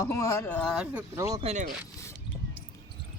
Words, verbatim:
હું રવો ખાઈને આવ્યો